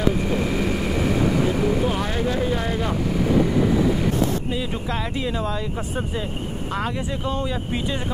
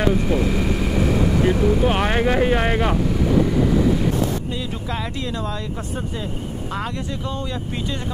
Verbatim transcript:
है उसको कि तू तो आएगा ही आएगा। नहीं, जो कैटी है ना भाई कसम से आगे से कहूँ या पीछे से